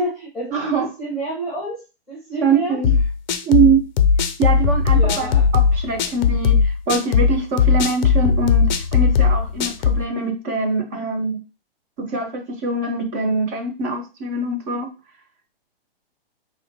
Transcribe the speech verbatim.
Es ist ein bisschen mehr bei uns. Bisschen mehr. Mhm. Ja, die wollen einfach ja. abschrecken, wie wollt ihr wirklich so viele Menschen, und dann gibt es ja auch immer Probleme mit den ähm, Sozialversicherungen, mit den Rentenauszügen und so.